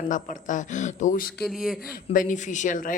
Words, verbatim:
करना पड़ता है, तो उसके लिए बेनिफिशियल रहेगा।